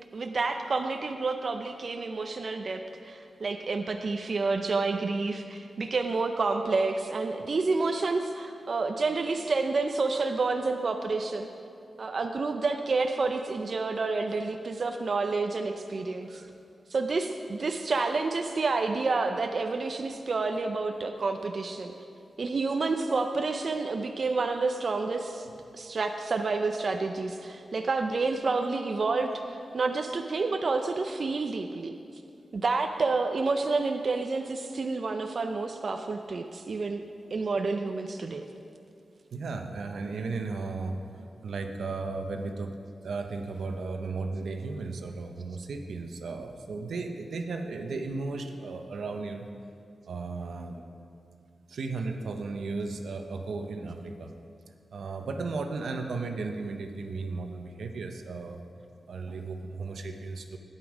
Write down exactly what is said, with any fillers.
with that cognitive growth probably came emotional depth, like empathy, fear, joy, grief became more complex, and these emotions uh, generally strengthen social bonds and cooperation. Uh, a group that cared for its injured or elderly preserved knowledge and experience. So this this challenges the idea that evolution is purely about uh, competition. In humans, cooperation became one of the strongest strat- survival strategies. Like our brains probably evolved not just to think but also to feel deeply. That uh, emotional intelligence is still one of our most powerful traits, even in modern humans today. Yeah, and even in uh, like uh, when we talk, uh, think about uh, the modern day humans or uh, Homo sapiens, uh, so they they have they emerged uh, around you know um, three hundred thousand years uh, ago in Africa. Uh, but the modern anatomy didn't immediately mean modern behaviors. Uh, early Homo Homo sapiens looked